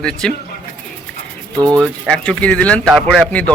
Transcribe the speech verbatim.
দিচ্ছি। তো এক চুটকি দিয়ে দিলেন, তারপরে আপনি